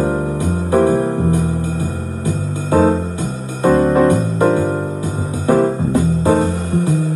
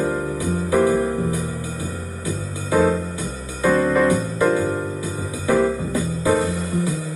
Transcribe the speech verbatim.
(no speech)